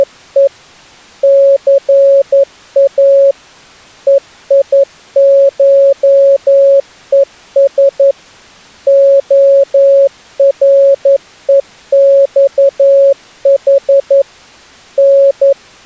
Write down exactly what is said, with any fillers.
(no speech)